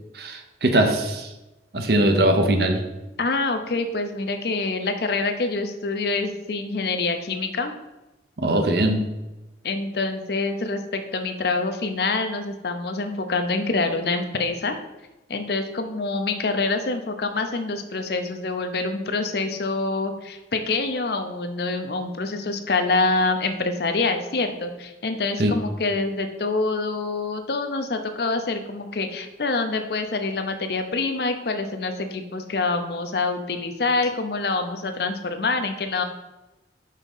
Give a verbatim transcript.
¿Qué estás haciendo de trabajo final? Ah, ok, pues mira que la carrera que yo estudio es ingeniería química. Oh, qué bien. Entonces, respecto a mi trabajo final, nos estamos enfocando en crear una empresa. Entonces, como mi carrera se enfoca más en los procesos, de volver un proceso pequeño a un, a un proceso a escala empresarial, ¿cierto? Entonces, como Sí. que desde todo, todo nos ha tocado hacer como que de dónde puede salir la materia prima y cuáles son los equipos que vamos a utilizar, cómo la vamos a transformar, en qué la